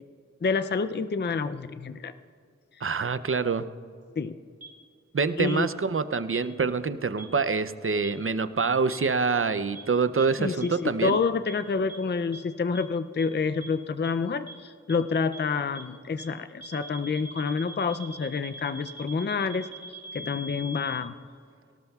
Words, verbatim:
de la salud íntima de la mujer en general. Ajá, claro. Sí. Ven temas Y como también, perdón que interrumpa, este, menopausia y todo, todo ese sí, sí, asunto sí, todo lo que también. tenga que ver con el sistema reproductivo, eh, reproductor de la mujer lo trata esa área. O sea, también con la menopausia, pues se vienen cambios hormonales, que también va